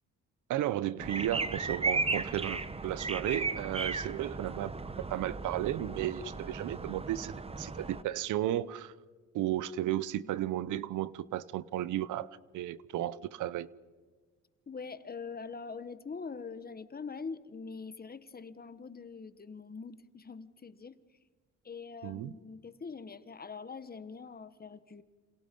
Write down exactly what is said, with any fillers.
Alors, depuis hier qu'on se rencontrait dans la soirée, euh, c'est vrai qu'on a pas, on a pas mal parlé, mais je t'avais jamais demandé si, si tu as des passions ou je t'avais aussi pas demandé comment tu passes ton temps libre après que tu rentres de travail. Ouais, euh, alors honnêtement, euh, j'en ai pas mal, mais c'est vrai que ça dépend un peu de, de mon mood, j'ai envie de te dire. Et euh, Mhm. qu'est-ce que j'aime bien faire? Alors là, j'aime bien faire du...